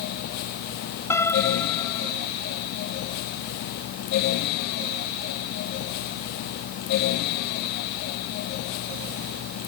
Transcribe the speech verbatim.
(no speech)